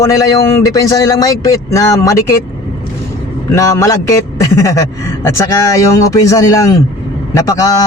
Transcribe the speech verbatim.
nila yung depensa nilang mahigpit na madikit, na malagkit at saka yung opensa nilang napaka